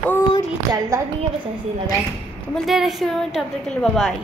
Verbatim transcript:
और ये चलता नहीं है, बस ऐसे ही लगा है। तो मिलते हैं नेक्स्ट वीडियो में, तब तक के लिए बाय बाय।